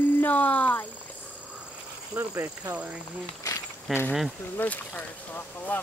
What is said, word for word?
Nice. A little bit of color in here. Mm-hmm. For the most part, it's off. I love